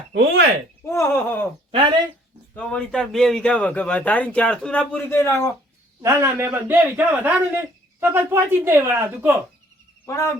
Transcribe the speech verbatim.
ઓવે ઓહો તારે તો વળી તાર બે વીઘા વધારીને ચારસો ના પૂરી કરી નાખો. ના ના મેં બે વીઘા વધારું ને તો પછી પહોંચી જ નહીં વળા તું કહો. પણ